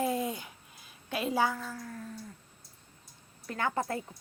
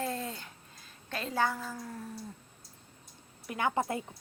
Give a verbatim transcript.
eh, kailangang pinapatay ko